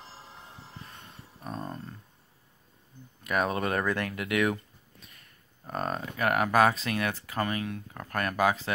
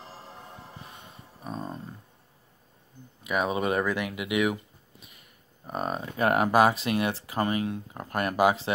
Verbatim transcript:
Um, got a little bit of everything to do. Uh, got an unboxing that's coming. I'll probably unbox that.